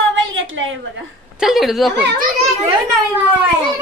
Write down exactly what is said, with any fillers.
Mobile घेतलाय बघा. चल तिकडे झोप.